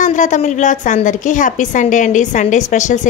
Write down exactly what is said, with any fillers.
Andhra Tamil blogs అందరికీ happy Sunday అండి. Sunday specials